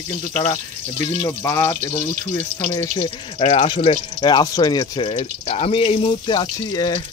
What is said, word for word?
কিন্তু তারা বিভিন্ন বাঁধ এবং উঁচু স্থানে এসে আসলে আশ্রয় নিয়েছে। আমি এই মুহূর্তে আছি